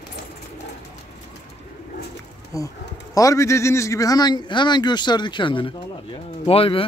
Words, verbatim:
Harbi dediğiniz gibi hemen hemen gösterdi kendini. Vay be.